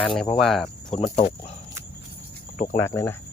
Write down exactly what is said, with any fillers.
ไงเพราะว่าฝนมันตกตกหนักเลยนะ